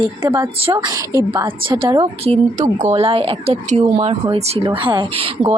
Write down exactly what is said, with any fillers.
দেখতে পাচ্ছ এই বাচ্চাটারও কিন্তু গলায় একটা টিউমার হয়েছিল। হ্যাঁ,